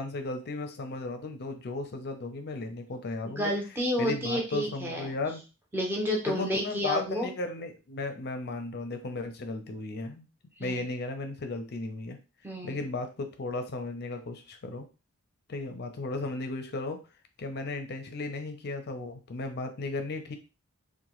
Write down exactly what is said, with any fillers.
से गलती मैं समझ रहा हूँ, तुम दो जो सजा दोगी मैं लेने को तैयार हूँ, बट गलती मेरी होती है बात तो ठीक है, समझो यार। लेकिन जो देखो तुमने तुम्हें किया बात वो। नहीं करनी, मैं मैं मान रहा हूँ, देखो मेरे से गलती हुई है, मैं ये हम्म। नहीं कह रहा मेरे से गलती नहीं हुई है, हम्म। लेकिन बात को थोड़ा समझने का कोशिश करो। ठीक है, बात को थोड़ा समझने की कोशिश करो कि मैंने इंटेंशनली नहीं किया था वो, तुम्हें बात नहीं करनी ठीक।